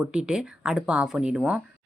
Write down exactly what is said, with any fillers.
கொட்டிட்டு அடுப்பை ஆஃப் பண்ணிடுவோம்.